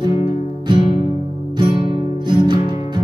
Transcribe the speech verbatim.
(no speech)